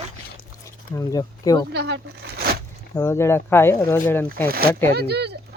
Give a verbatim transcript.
જો કેવો રોજડા ખાય, રોજડા ને કઈ ઘટે જ નહીં.